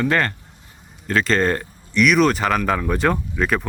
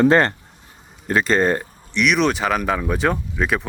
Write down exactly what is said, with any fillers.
근데 이렇게 위로 자란다는 거죠. 이렇게